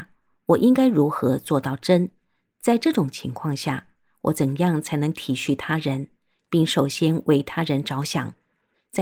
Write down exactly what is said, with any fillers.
我应该如何做到真？在这种情况下，我怎样才能体恤他人，并首先为他人着想？